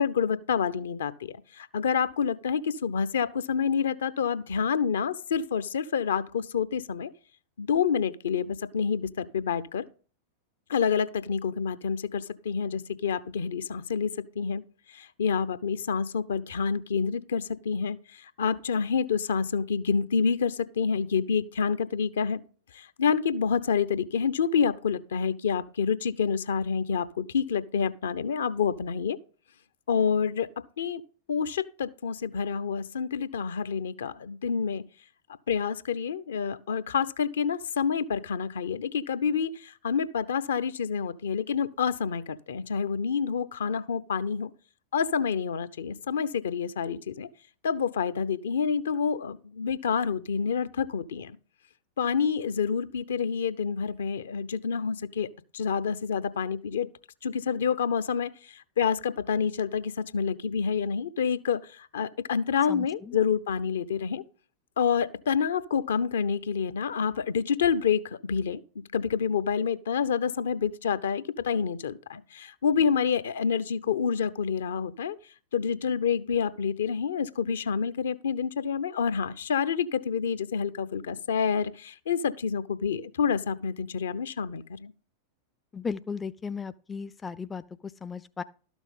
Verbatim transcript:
पर गुणवत्ता वाली नींद आती है। अगर आपको लगता है कि सुबह से आपको समय नहीं रहता, तो आप ध्यान ना सिर्फ़ और सिर्फ़ रात को सोते समय दो मिनट के लिए बस अपने ही बिस्तर पे बैठकर अलग-अलग तकनीकों के माध्यम से कर सकती हैं। जैसे कि आप गहरी साँसें ले सकती हैं या आप अपनी साँसों पर ध्यान केंद्रित कर सकती हैं। आप चाहें तो साँसों की गिनती भी कर सकती हैं, ये भी एक ध्यान का तरीका है। ध्यान के बहुत सारे तरीके हैं, जो भी आपको लगता है कि आपके रुचि के अनुसार हैं या आपको ठीक लगते हैं अपनाने में, आप वो अपनाइए। और अपनी पोषक तत्वों से भरा हुआ संतुलित आहार लेने का दिन में प्रयास करिए, अ, और ख़ास करके ना समय पर खाना खाइए। देखिए, कभी भी हमें पता सारी चीज़ें होती हैं, लेकिन हम असमय करते हैं, चाहे वो नींद हो, खाना हो, पानी हो। असमय नहीं होना चाहिए, समय से करिए सारी चीज़ें, तब वो फ़ायदा देती हैं, नहीं तो वो अ, बेकार होती हैं, निरर्थक होती हैं। पानी ज़रूर पीते रहिए दिन भर में, अ, जितना हो सके ज़्यादा से ज़्यादा पानी पीजिए। चूँकि सर्दियों का मौसम है, प्यास का पता नहीं चलता कि सच में लगी भी है या नहीं, तो एक अ, एक अंतराल में समझी। ज़रूर पानी लेते रहें। और तनाव को कम करने के लिए ना आप डिजिटल ब्रेक भी लें। कभी-कभी मोबाइल में इतना ज़्यादा समय बीत जाता है कि पता ही नहीं चलता है। वो भी हमारी ए एनर्जी को, ऊर्जा को ले रहा होता है। तो डिजिटल ब्रेक भी आप लेते रहें, इसको भी शामिल करें अपनी दिनचर्या में। और हाँ, शारीरिक गतिविधि जैसे हल्का-फुल्का सैर, इन सब चीज़ों को भी थोड़ा-सा अपने दिनचर्या में शामिल करें। बिल्कुल, देखिए मैं आपकी सारी बातों को समझ पाई।